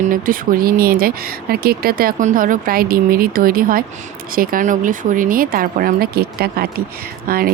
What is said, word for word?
জন্য একটু সরিয়ে নিয়ে যাই। আর কেকটা তো এখন ধরো প্রায় ডিমেরই তৈরি হয়, সে কারণে ওগুলো সরিয়ে নিয়ে তারপর আমরা কেকটা কাটি। আর